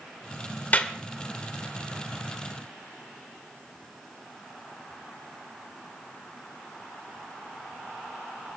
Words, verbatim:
(no speech)